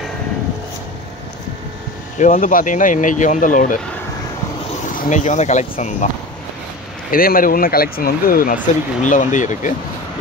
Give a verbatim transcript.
இது வந்து பார்த்திங்கன்னா இன்றைக்கி வந்த லோடு, இன்றைக்கி வந்த கலெக்ஷன் தான். இதே மாதிரி இன்னும் கலெக்ஷன் வந்து நர்சரிக்கு உள்ளே வந்து இருக்குது.